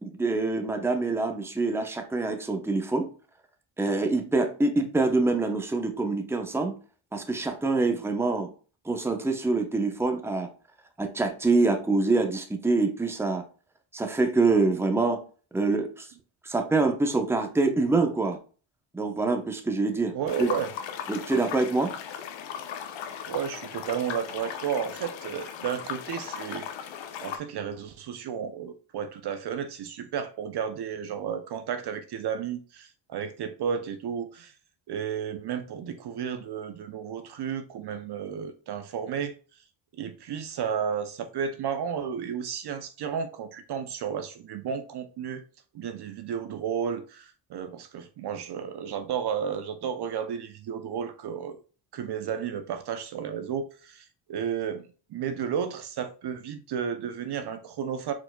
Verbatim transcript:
euh, madame est là, monsieur est là, chacun est avec son téléphone. Euh, ils, per ils perdent même la notion de communiquer ensemble parce que chacun est vraiment concentré sur le téléphone à, à chatter, à causer, à discuter. Et puis, ça, ça fait que vraiment, euh, ça perd un peu son caractère humain, quoi. Donc, voilà un peu ce que je vais dire. Ouais, tu, ouais. tu es d'accord avec moi? Ouais, je suis totalement d'accord avec toi. En fait, d'un côté, c'est... En fait, les réseaux sociaux, pour être tout à fait honnête, c'est super pour garder genre contact avec tes amis, avec tes potes et tout, et même pour découvrir de, de nouveaux trucs ou même euh, t'informer. Et puis, ça, ça peut être marrant euh, et aussi inspirant quand tu tombes sur, bah, sur du bon contenu ou bien des vidéos drôles, euh, parce que moi, je- j'adore euh, j'adore regarder les vidéos drôles que, que mes amis me partagent sur les réseaux. Euh, mais de l'autre, ça peut vite euh, devenir un chronophage